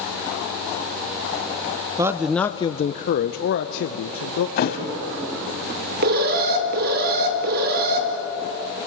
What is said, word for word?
God did not give them courage or activity to build.